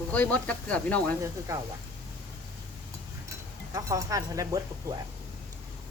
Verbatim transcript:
เคยมดจักเกือบพี่น้องนะเจอคือเก่าว่ะถ้าขอทานทันได้เบิร์ดปวด